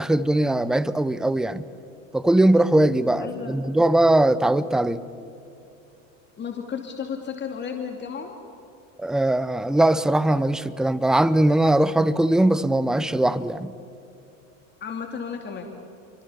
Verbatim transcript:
اخر الدنيا بعيد قوي قوي يعني. فكل يوم بروح واجي بقى، اه. فالموضوع بقى اتعودت عليه. ما فكرتش تاخد سكن قريب من الجامعة؟ آه لا الصراحه انا ماليش في الكلام ده، انا عندي ان انا اروح واجي كل يوم، بس ما معيش لوحدي يعني. عامة وانا كمان.